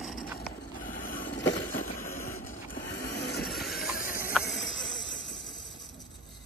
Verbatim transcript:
(no speech)